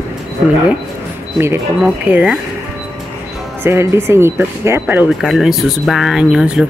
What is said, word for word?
Mire, mire cómo queda. Ese es el diseñito que queda para ubicarlo en sus baños, lo,